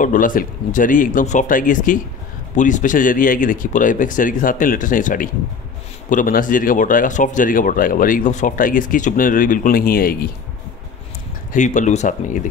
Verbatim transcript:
और डोला सिल्क जरी एकदम सॉफ्ट आएगी, इसकी पूरी स्पेशल जरी आएगी। देखिए पूरा एपेक्स जरी के साथ में लेटेस्ट नई साड़ी, पूरा बनारसी जरी का बॉर्डर आएगा, सॉफ्ट जरी का बॉर्डर आएगा, बड़ी एकदम सॉफ्ट आएगी, इसकी चुभने जरी बिल्कुल नहीं आएगी। हेवी पल्लू के साथ में ये देखिए।